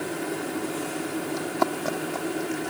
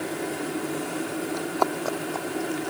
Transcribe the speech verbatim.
(no speech)